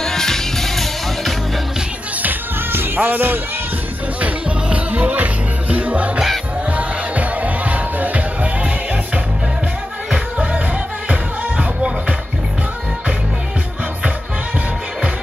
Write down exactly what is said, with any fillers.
Hallelujah.